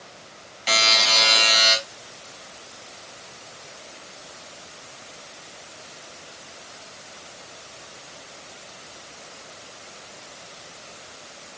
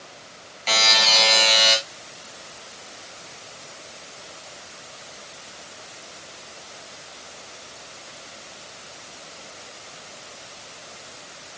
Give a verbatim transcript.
(no speech)